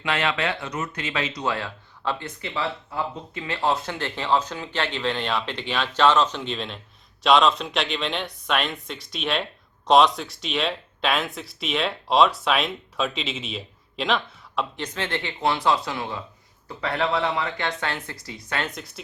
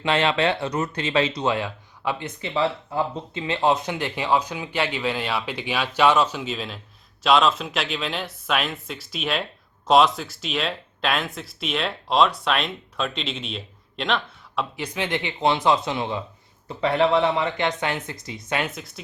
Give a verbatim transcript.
कितना यहाँ पे रूट थ्री बाई टू आया। अब इसके बाद आप बुक में ऑप्शन देखें, ऑप्शन में क्या गिवन है, यहाँ पे देखिए यहाँ चार ऑप्शन गिवन है। चार ऑप्शन क्या गिवन है, साइन सिक्सटी है, कॉस सिक्सटी है, टेन सिक्सटी है और साइन थर्टी डिग्री है, है ना। अब इसमें देखिए कौन सा ऑप्शन होगा, तो पहला वाला हमारा क्या है, साइन सिक्सटी। Sine sixty